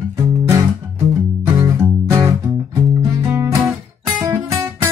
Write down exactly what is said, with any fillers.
(no speech)